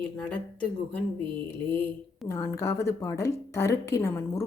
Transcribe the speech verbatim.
நடத்து குகன் வேலே. நான்காவது பாடல் தருக்கினமன் முரு